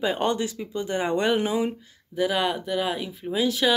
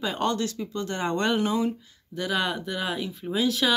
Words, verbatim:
by all these people that are well known, that are that are influential.